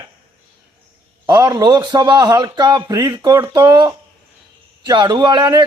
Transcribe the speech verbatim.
ਔਰ ਲੋਕ ਸਭਾ ਹਲਕਾ ਫਰੀਦਕੋਟ ਤੋਂ ਝਾੜੂ ਵਾਲਿਆਂ ਨੇ